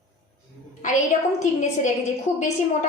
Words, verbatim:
আর এইরকম থিকনেসে রেখেছি, খুব বেশি মোটা